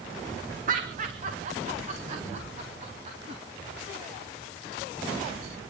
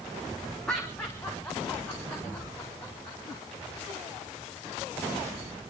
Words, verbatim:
(no speech)